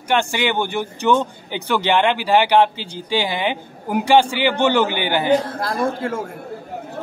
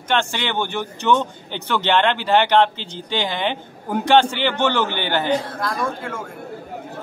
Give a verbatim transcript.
का श्रेय वो जो जो एक सौ ग्यारह विधायक आपके जीते हैं उनका श्रेय वो लोग ले रहे हैं, रालोद के लोग हैं।